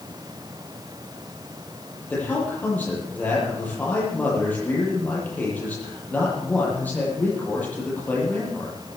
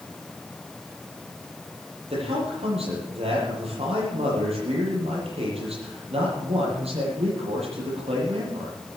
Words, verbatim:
Then how comes it that of the five mothers reared in my cages, not one has had recourse to the clay landmark?